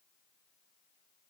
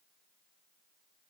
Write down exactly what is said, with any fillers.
(no speech)